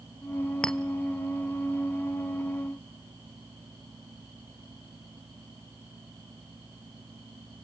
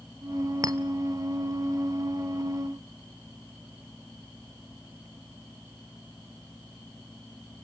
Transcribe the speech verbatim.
(no speech)